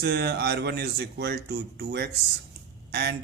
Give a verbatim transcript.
uh, R one is equal to two x and